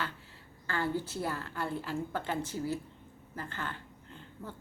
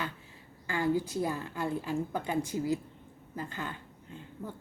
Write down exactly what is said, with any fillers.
อายุทยาอารีอันประกันชีวิตนะคะเมื่อ